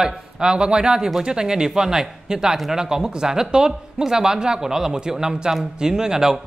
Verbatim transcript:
À, và ngoài ra thì với chiếc tai nghe Defone này hiện tại thì nó đang có mức giá rất tốt. Mức giá bán ra của nó là một triệu năm trăm chín mươi ngàn đồng.